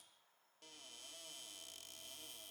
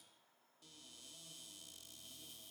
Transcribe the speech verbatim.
(no speech)